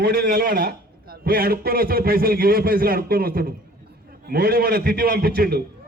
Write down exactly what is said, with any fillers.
మోడీని కలవాడా పోయి అడుక్కొని వస్తాడు, పైసలు గివే పైసలు అడుక్కొని వస్తాడు. మోడీ మన తిట్టి పంపించిండు.